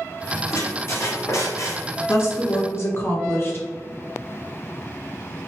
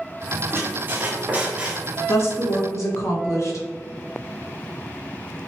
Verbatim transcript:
Thus the work was accomplished.